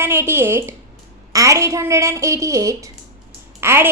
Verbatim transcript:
eighty-eight, add eight hundred eighty-eight, add